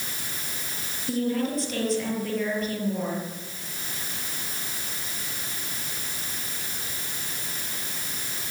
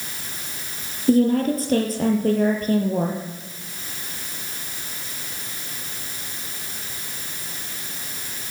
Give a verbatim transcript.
The United States and the European War.